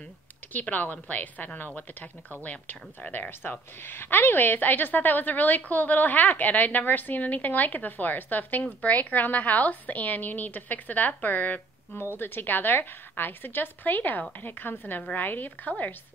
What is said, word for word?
to keep it all in place. I don't know what the technical lamp terms are there. So anyways, I just thought that was a really cool little hack, and I'd never seen anything like it before. So if things break around the house and you need to fix it up or mold it together, I suggest Play-Doh, and it comes in a variety of colors.